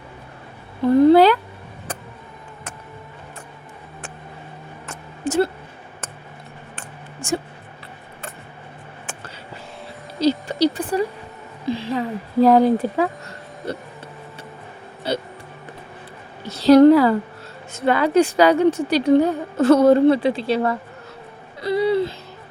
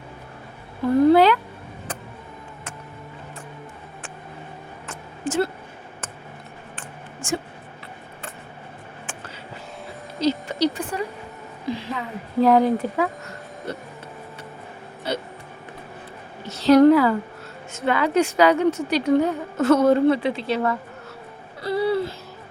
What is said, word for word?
உண்மையா இப்போ இப்போ சொல். நான் யாருன்னு கேட்டா என்ன ஸ்வாகு ஸ்வாகுன்னு சுற்றிட்டு இருந்தேன், ஒரு மொத்தத்துக்கேவா?